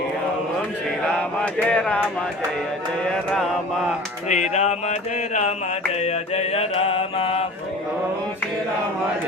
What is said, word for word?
ఓం Srirama జయ Rama జయ జయ Rama Srirama జయ Rama జయ జయ Rama ఓం Srirama